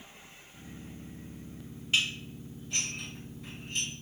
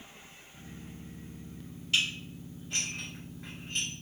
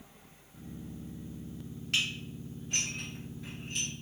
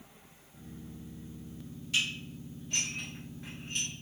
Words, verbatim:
(no speech)